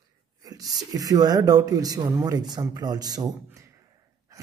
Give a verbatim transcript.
If you have doubt, you will see one more example also.